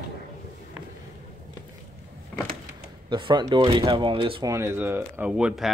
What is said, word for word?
The front door you have on this one is a, a wood pattern.